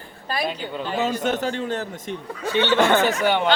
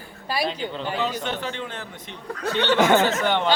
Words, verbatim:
Thank you.